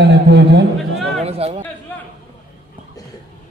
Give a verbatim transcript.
প্রয়োজন।